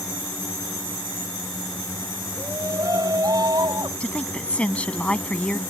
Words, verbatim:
To think that sin should lie for years.